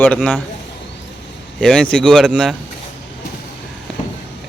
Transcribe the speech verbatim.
పడుతున్నా ఏమైనా సిగ్గుపడుతుందా?